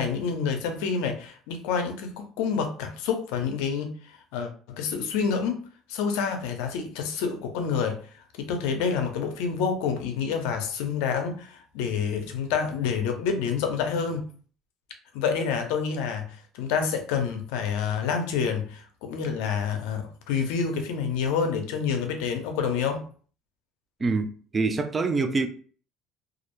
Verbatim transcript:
những người xem phim này đi qua những cái cung bậc cảm xúc và những cái ờ, cái sự suy ngẫm sâu xa về giá trị thật sự của con người, thì tôi thấy đây là một cái bộ phim vô cùng ý nghĩa và xứng đáng để chúng ta để được biết đến rộng rãi hơn. Vậy nên là tôi nghĩ là chúng ta sẽ cần phải ờ, lan truyền cũng như là ờ, review cái phim này nhiều hơn để cho nhiều người biết đến. Ông có đồng ý không? Ừm, thì sắp tới nhiều phim